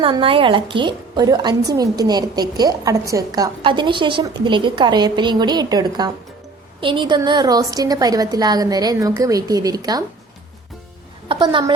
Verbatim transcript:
നന്നായി ഇളക്കി ഒരു അഞ്ച് മിനിറ്റ് നേരത്തേക്ക് അടച്ചു വെക്കാം. അതിനുശേഷം ഇതിലേക്ക് കറിവേപ്പിലയും കൂടി ഇട്ട് കൊടുക്കാം. ഇനി ഇതൊന്ന് റോസ്റ്റിന്റെ പരുവത്തിലാകുന്നവരെ നമുക്ക് വെയിറ്റ് ചെയ്തിരിക്കാം. അപ്പം നമ്മൾ